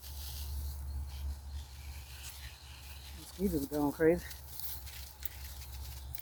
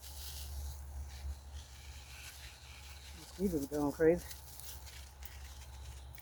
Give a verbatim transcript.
Mosquitoes are going crazy.